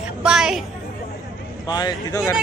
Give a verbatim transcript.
Bye bye. तिथं